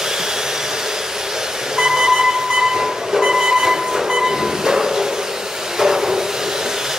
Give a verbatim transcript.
(no speech)